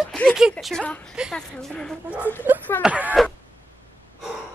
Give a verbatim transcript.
Make it true. That's how I'm gonna